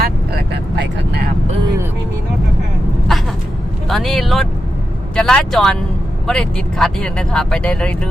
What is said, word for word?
แล้วก็ไปข้างหน้าปื้มไม่มีรถแล้วค่ะตอนนี้รถจราจรไม่ได้ติดขัดที่นั่นนะคะไปได้เรื่อย